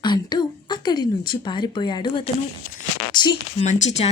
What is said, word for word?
అంటూ అక్కడి నుంచి పారిపోయాడు అతను. ఛీ, మంచి ఛాన్స్